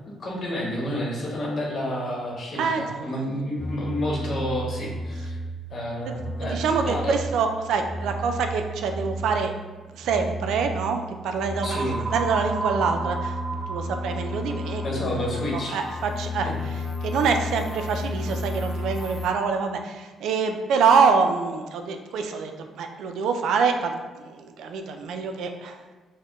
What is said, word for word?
Complimenti, Emanuele, è stata una bella Eh, scelta, ma m- m- molto sì. Eh, eh, diciamo che no, questo, sai, la cosa che cioè, devo fare sempre, no? Che parlare da una, sì, andare da una lingua all'altra, tu lo saprai meglio di me, lo che so, lo uno, switch. eh, faccio, eh, che non è sempre facilissimo, sai che non ti vengono le parole, vabbè. Eh, però mh, ho detto, questo ho detto, beh, lo devo fare, capito? È meglio che